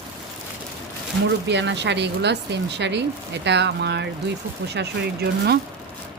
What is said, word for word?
মুরব্বিয়ানা শাড়ি, এগুলো সেম শাড়ি। এটা আমার দুই ফুফু শাশুড়ির জন্য,